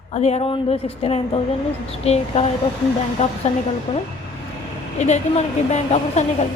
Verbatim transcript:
అది around sixty nine thousand sixty eight కా అయితే వస్తుంది బ్యాంక్ ఆఫర్స్ అన్నీ కలుపుకొని. ఇదైతే మనకి బ్యాంక్ ఆఫర్స్ అన్నీ కలిపి